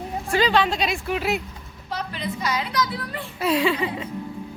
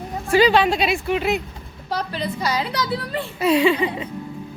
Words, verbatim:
ਸੁਮੀ ਬੰਦ ਕਰੀ ਸਕੂਟਰੀ। ਪਾਪੇ ਨੇ ਸਿਖਾਇਆ ਨਹੀਂ ਦਾਦੀ ਮੰਮੀ।